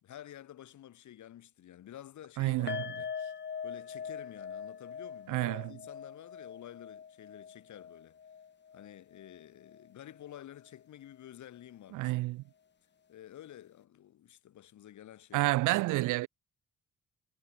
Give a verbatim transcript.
her yerde başıma bir şey gelmiştir yani. Biraz da şeyim var Aynen. bende. Böyle çekerim yani, anlatabiliyor muyum? Bazı Aynen. insanlar vardır ya, olayları şeyleri çeker böyle. Hani e, garip olayları çekme gibi bir özelliğim var mesela. Aynen. E, öyle işte başımıza gelen şeyler Aa, ben de oluyor. öyle.